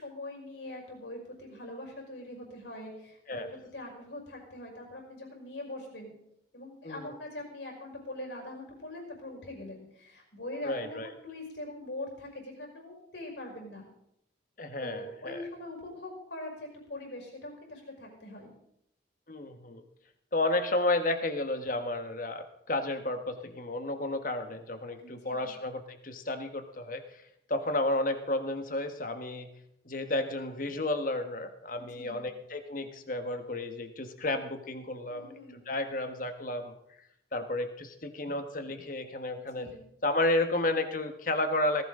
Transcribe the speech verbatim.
সময় নিয়ে একটা বইয়ের প্রতি ভালোবাসা তৈরি হতে হয়, হ্যাঁ। বইটার প্রতি আগ্রহ থাকতে হয়। তারপর আপনি যখন নিয়ে বসবেন এবং এমন হুম। না যে আপনি এক ঘন্টা পড়লেন, আধা ঘন্টা পড়লেন তারপর উঠে গেলেন। বইয়ের এমন, রাইট, এমন রাইট। টুইস্ট এবং মোড় থাকে যেখানে আপনি উঠতেই পারবেন না। তো হ্যাঁ, ওই হ্যাঁ। সময় উপভোগ করার যে একটা পরিবেশ সেটাও কিন্তু আসলে থাকতে হয়। হুম, হুম। তো অনেক সময় দেখা গেল যে আমার আ কাজের পারপাস এ কিংবা অন্য কোনো কারণে যখন একটু জি। পড়াশোনা করতে, একটু স্টাডি করতে হয়, তখন আমার অনেক প্রবলেমস হয়েছে। আমি যেহেতু একজন ভিজুয়াল লার্নার, আমি জি। অনেক টেকনিকস ব্যবহার করি যে একটু স্ক্র্যাপ বুকিং করলাম, হুম, হুম। একটু ডায়াগ্রামস আঁকলাম, তারপরে একটু স্টিকি নোটস এ লিখে এখানে ওখানে। তো আমার এরকম মানে একটু খেলা করা লাগ